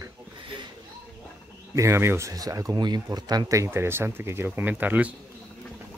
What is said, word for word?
Bien amigos, es algo muy importante e interesante que quiero comentarles.